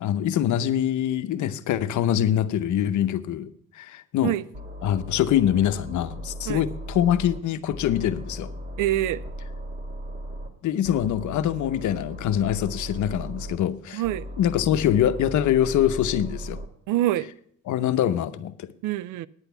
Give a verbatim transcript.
あの、いつも馴染み、ね、すっかり顔なじみになっている郵便局の、はい。あの職員の皆さんが、すごいはい。遠巻きにこっちを見てるんですよ。えで、いつもはなんか、あ、どうも、みたいな感じの挨拶してる中なんですけど、ー、はい。なんかその日をや、やたらよそよそしいんですよ。はい。あれなんだろうなと思って。うんうん。